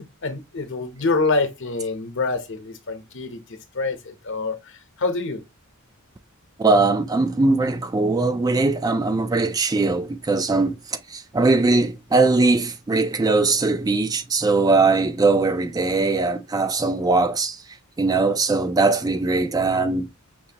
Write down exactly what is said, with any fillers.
And it, your life in Brazil is tranquility, stressed, or how do you? Well, I'm, I'm, I'm really cool with it. I'm, I'm really chill because I'm, I really, really, I live really close to the beach, so I go every day and have some walks, you know, so that's really great. And